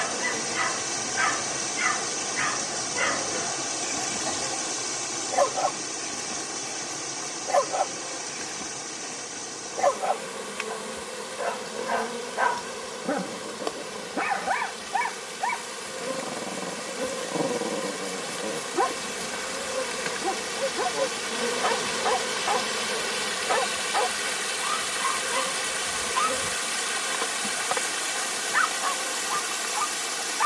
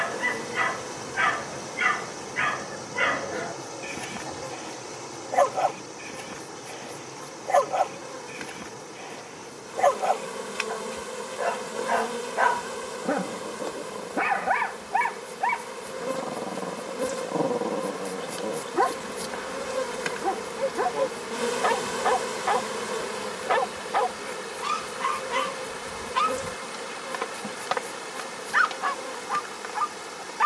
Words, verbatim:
(no speech)